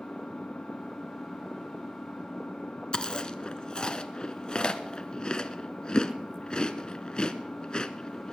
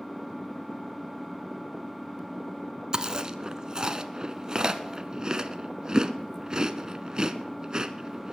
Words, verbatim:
(no speech)